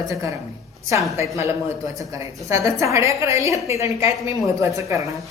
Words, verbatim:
करा म्हणे, सांगतायत मला महत्वाचं करायचं. साधा चाहड्या करायला येत नाहीत आणि काय तुम्ही महत्वाचं करणार.